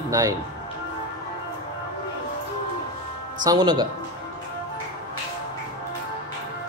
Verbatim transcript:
Nine सांगू नका.